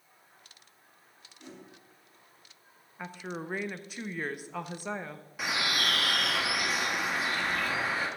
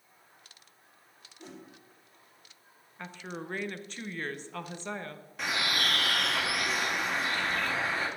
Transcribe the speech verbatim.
After a reign of two years, Ahaziah